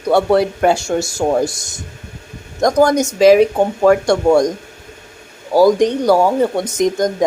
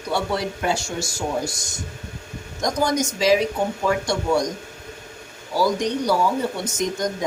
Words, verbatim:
to avoid pressure sores. That one is very comfortable. All day long, you can sit on that.